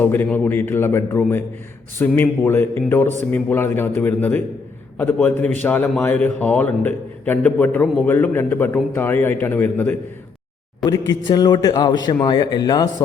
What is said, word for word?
സൗകര്യങ്ങൾ കൂടിയിട്ടുള്ള bedroom, swimming pool, indoor swimming പൂളാണ് ഇതിനകത്ത് വരുന്നത്. അതുപോലെ തന്നെ വിശാലമായൊരു ഹാളുണ്ട്. രണ്ട് ബെഡ്റൂം മുകളിലും രണ്ട് ബെഡ്റൂം താഴെയായിട്ടാണ് വരുന്നത്. ഒരു കിച്ചണിലോട്ട് ആവശ്യമായ എല്ലാ